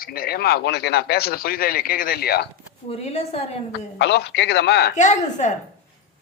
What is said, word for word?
ஏமா உனக்கு நான் பேசுறது புரியுதா இல்லையா? கேக்குதா இல்லையா? புரியல சார் எனக்கு. ஹலோ கேக்குதாம்மா? கேக்குது சார்.